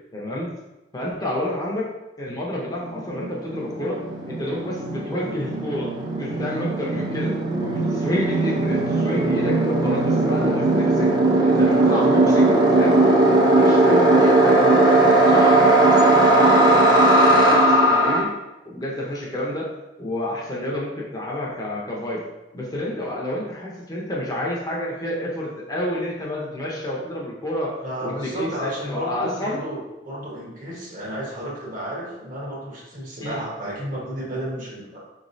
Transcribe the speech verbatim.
تمام. فانت اولا عندك المضرب بتاعك اصلا وانت بتضرب الكوره، انت دوبك بس بتوجه الكوره، مش بتعمل اكتر من كده. سوينج ايدك سوينج ايدك خلاص، بس بعد ما تمسك انت بتلعب بوكسنج. بجد مفيش الكلام ده، واحسن رياضه ممكن تلعبها ك كفايب. بس لو انت لو انت حاسس ان انت مش عايز حاجه فيها ايفورت قوي، ان انت بقى تتمشى وتضرب الكوره آه بالظبط، وتجيس، عشان برضو عايز اسهل. برضو برضو ان كيس، انا عايز حضرتك تبقى عارف ان انا برضو مش هسيب السباحه، فاكيد مجهودي البدني مش هيبقى